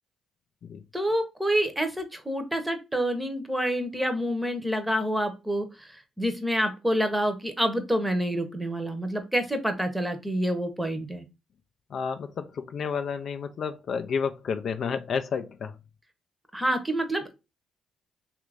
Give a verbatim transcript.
जी। तो कोई ऐसा छोटा-सा टर्निंग पॉइंट या मोमेंट लगा हो आपको, जिसमें आपको लगा हो कि अब तो मैं नहीं रुकने वाला? मतलब कैसे पता चला कि ये वो पॉइंट है? अ, मतलब रुकने वाला नहीं मतलब गिव अप कर देना ऐसा क्या? हाँ, कि मतलब